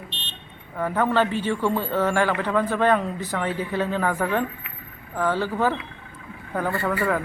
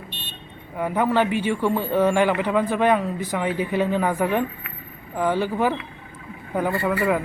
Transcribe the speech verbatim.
नोंथांमोना भिडिअखौ नायलांबाय थाबानो जाबाय आं बेसेबां देखायलांनो नाजागोन लोगोफोर नायलांबाय थाबानो जाबाय।